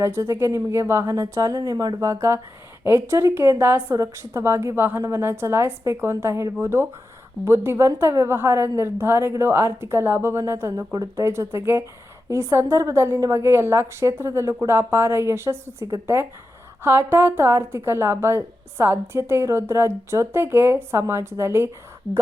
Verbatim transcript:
ಜೊತೆಗೆ ನಿಮಗೆ ವಾಹನ ಚಾಲನೆ ಮಾಡುವಾಗ ಎಚ್ಚರಿಕೆಯಿಂದ ಸುರಕ್ಷಿತವಾಗಿ ವಾಹನವನ್ನು ಚಲಾಯಿಸಬೇಕು ಅಂತ ಹೇಳ್ಬೋದು. ಬುದ್ಧಿವಂತ ವ್ಯವಹಾರ ನಿರ್ಧಾರಗಳು ಆರ್ಥಿಕ ಲಾಭವನ್ನು ತಂದುಕೊಡುತ್ತೆ. ಜೊತೆಗೆ ಈ ಸಂದರ್ಭದಲ್ಲಿ ನಿಮಗೆ ಎಲ್ಲ ಕ್ಷೇತ್ರದಲ್ಲೂ ಕೂಡ ಅಪಾರ ಯಶಸ್ಸು ಸಿಗುತ್ತೆ. ಹಠಾತ್ ಆರ್ಥಿಕ ಲಾಭ ಸಾಧ್ಯತೆ ಇರೋದರ ಜೊತೆಗೆ ಸಮಾಜದಲ್ಲಿ